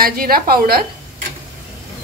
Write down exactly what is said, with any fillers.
जिरा powder,